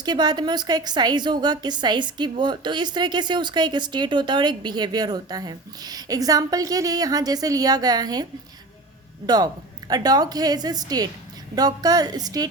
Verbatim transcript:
उसके बाद में उसका एक साइज़ होगा, किस साइज़ की वो, तो इस तरीके से उसका एक स्टेट होता है और एक बिहेवियर होता है। एग्जाम्पल के लिए यहाँ जैसे लिया गया है dog, a dog has a state, dog का स्टेट